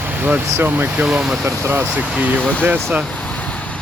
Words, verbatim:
двадцять сьомий кілометр траси Київ-Одеса.